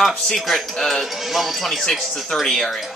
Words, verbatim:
Top secret, uh, level twenty-six to thirty area.